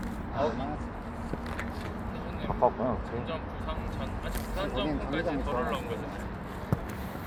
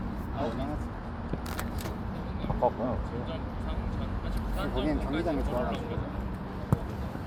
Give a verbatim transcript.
아홉 많았어. 아깝고. 전전 부상 전 아직 부산 점까지 돌아온 거죠.